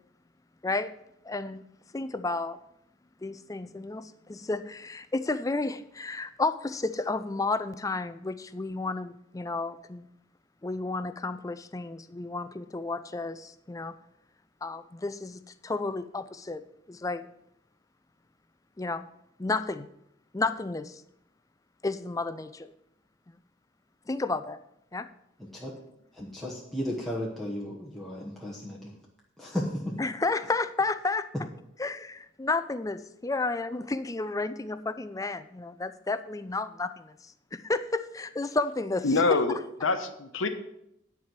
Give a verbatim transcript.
right? And think about these things. And also it's a, it's a very opposite of modern time, which we want to, you know, we want to accomplish things. We want people to watch us, you know. Uh, this is totally opposite. It's like, you know, nothing, nothingness is the Mother Nature. Yeah? Think about that, yeah? And just, and just be the character you, you are impersonating. Nothingness. Here I am thinking of renting a fucking van. You know, that's definitely not nothingness. There's somethingness. No, that's please.